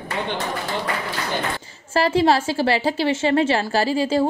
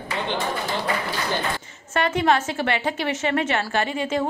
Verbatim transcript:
साथ ही मासिक बैठक के विषय में जानकारी देते हुए